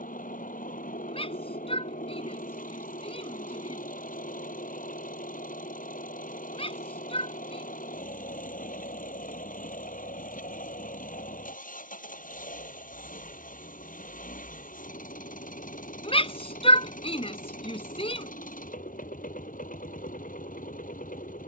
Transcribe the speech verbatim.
Mister Penis seemed to be... Mister Penis... Mister Penis, you seem...